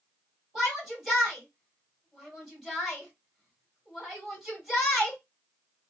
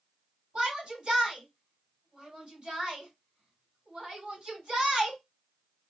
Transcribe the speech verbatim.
Why won't you die? Why won't you die? Why won't you die?